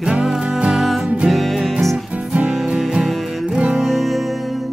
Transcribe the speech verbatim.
grandes, fieles.